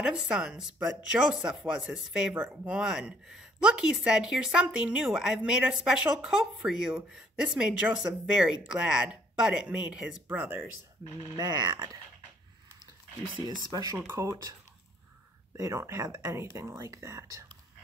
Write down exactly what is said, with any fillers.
of sons, but Joseph was his favorite one. "Look," he said, "here's something new. I've made a special coat for you." This made Joseph very glad, but it made his brothers mad. You see his special coat? They don't have anything like that.